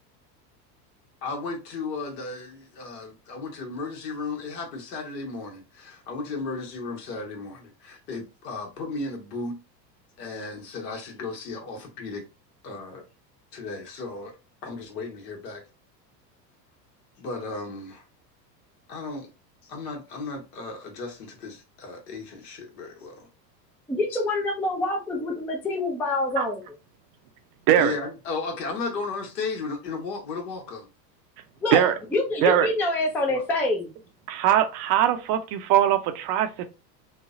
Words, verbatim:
I went to uh, the uh, I went to the emergency room. It happened Saturday morning. I went to the emergency room Saturday morning. They uh, put me in a boot and said I should go see an orthopedic uh, today. So I'm just waiting to hear back. But um, I don't. I'm not. I'm not uh, adjusting to this uh, agent shit very well. Get you one of them little walkers with the Latino balls on it. Derek. Yeah. Oh, okay. I'm not going on stage with a, in a walk with a walker. Look, Derek, you can Derek, you your ass on that stage. How how the fuck you fall off a tricycle